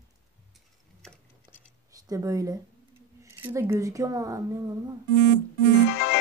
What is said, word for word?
İşte böyle. Şurada gözüküyor mu anlayamadım ama.